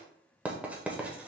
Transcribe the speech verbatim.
(no speech)